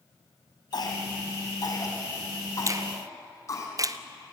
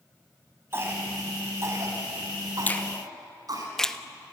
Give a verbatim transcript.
(no speech)